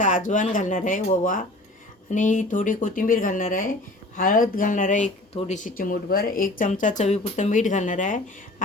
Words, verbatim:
अजवाण घालणार आहे, ओवा आणि थोडी कोथिंबीर घालणार आहे, हळद घालणार आहे एक थोडीशी चिमूटभर, एक चमचा चवीपुरतं मीठ घालणार आहे